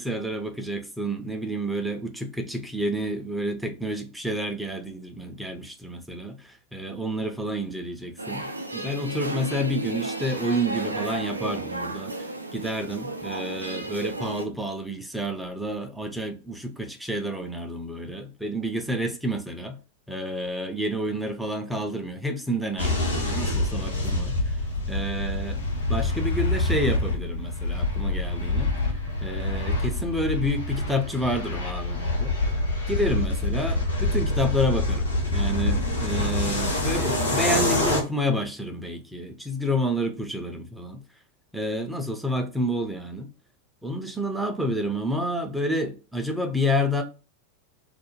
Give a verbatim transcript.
bilgisayarlara bakacaksın. Ne bileyim böyle uçuk kaçık yeni böyle teknolojik bir şeyler geldiğidir, gelmiştir mesela. Ee, onları falan inceleyeceksin. Ben oturup mesela bir gün işte oyun günü falan yapardım orada. Giderdim. Ee, böyle pahalı pahalı bilgisayarlarda acayip uçuk kaçık şeyler oynardım böyle. Benim bilgisayar eski mesela. Ee, yeni oyunları falan kaldırmıyor. Hepsini denerdim. Nasıl olsa vaktim var. Ee, Başka bir günde şey yapabilirim mesela aklıma geldiğini. Ee, kesin böyle büyük bir kitapçı vardır o A V M'de. Giderim mesela, bütün kitaplara bakarım. Yani e, böyle beğendiğimi okumaya başlarım belki. Çizgi romanları kurcalarım falan. E, nasıl olsa vaktim bol yani. Onun dışında ne yapabilirim ama böyle acaba bir yerde